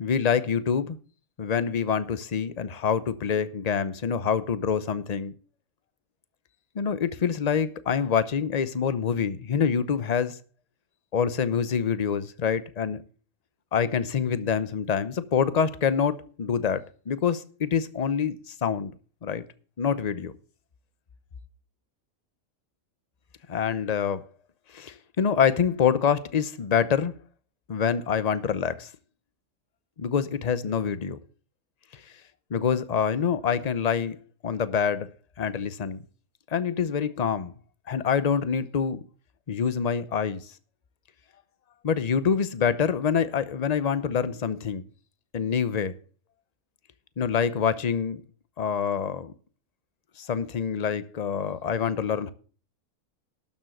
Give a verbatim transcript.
We like YouTube when we want to see and how to play games, you know, how to draw something. You know, it feels like I'm watching a small movie. You know, YouTube has also music videos, right? And I can sing with them sometimes. The podcast cannot do that because it is only sound, right? Not video. And uh, you know, I think podcast is better when I want to relax because it has no video. Because uh, you know, I can lie on the bed and listen, and it is very calm, and I don't need to use my eyes. But YouTube is better when I, I when I want to learn something a new way, you know, like watching uh, something like uh, I want to learn